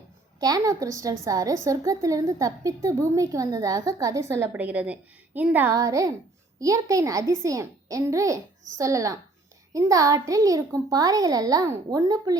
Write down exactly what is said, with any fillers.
Canoe crystals ஆறு சொர்க்கத்திலிருந்து தப்பித்து பூமிக்கு வந்ததாக கதை சொல்லப்படுகிறது. இந்த ஆறு இயற்கையின் அதிசயம் என்று சொல்லலாம். இந்த ஆற்றில் இருக்கும் பாறைகள் எல்லாம் ஒன்று புள்ளி